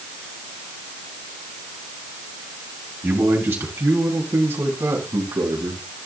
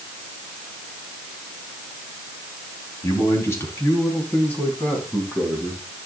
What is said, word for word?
You mind just a few little things like that, Hoop Driver?